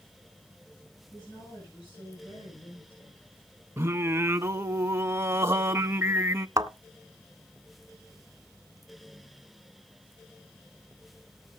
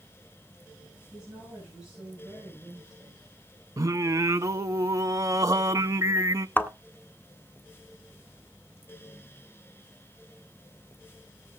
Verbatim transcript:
His knowledge was so vague and